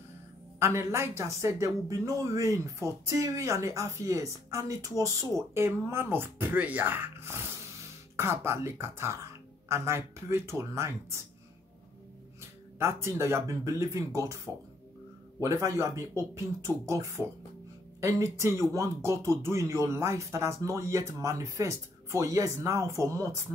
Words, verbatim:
And Elijah said, there will be no rain for three and a half years. And it was so, a man of prayer. And I pray tonight, that thing that you have been believing God for, whatever you have been open to God for, anything you want God to do in your life that has not yet manifested for years now, for months now,